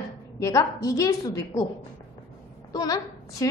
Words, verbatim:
얘가 이길 수도 있고 또는 질